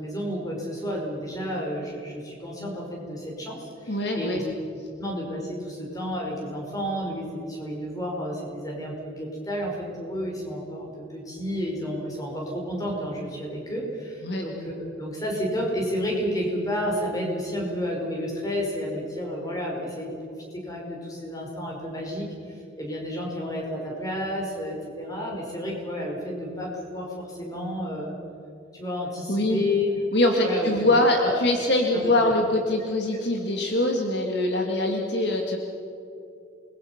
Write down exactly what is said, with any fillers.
maison ou quoi que ce soit, donc déjà, heu, je je suis consciente, en fait, de cette chance Ouais, et ouais. effectivement de passer tout ce temps avec les enfants, de les aider sur les devoirs, heu, c'est des années un peu capitales, en fait, pour eux. Ils sont encore un peu petits et ils ont ils sont encore trop contents quand je suis avec eux, Ouais. donc heu, donc ça, c'est top et c'est vrai que quelque part, ça m'aide aussi un peu à gommer le stress et à me dire, heu: «Voilà, essaye de profiter quand même de tous ces instants un peu magiques. Il y a bien des gens qui aimeraient être à ta place, heu, et cetera», mais c'est vrai que, voilà, le fait de pas pouvoir forcément, heu, tu vois, Oui. anticiper, Oui, en fait, voilà, tu vois tu essayes de voir le côté positif des choses, mais le la réalité, heu, te